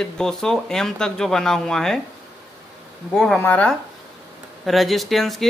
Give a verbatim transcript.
दो सौ एम तक जो बना हुआ है वो हमारा रेजिस्टेंस के